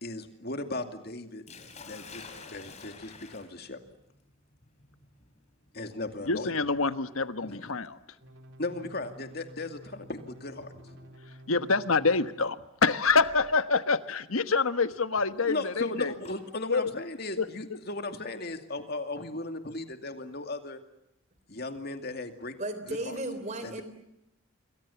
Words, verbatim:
is what about the David that just, that just, just becomes a shepherd? And it's never. You're anointed. Saying the one who's never going to be crowned. Never going to be crowned. There, there, there's a ton of people with good hearts. Yeah, but that's not David, though. You're trying to make somebody David. No, that so, ain't no, David. no, what I'm saying is, you, so what I'm saying is, are, are we willing to believe that there were no other young men that had great? But David went in.